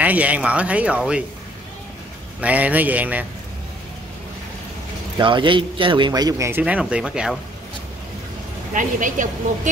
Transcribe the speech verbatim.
À, vàng mở thấy rồi nè, nó vàng nè. Trời, với trái sầu riêng bảy mươi ngàn xứng đáng đồng tiền bác Gạo. Làm gì bảy mươi một ký.